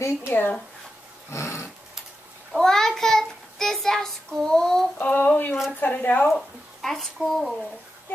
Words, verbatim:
Yeah. Well, I cut this at school. Oh, you want to cut it out? At school.